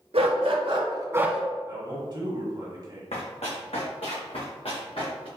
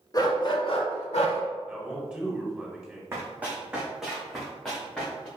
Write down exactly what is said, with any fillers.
That won't do, we're playing the king.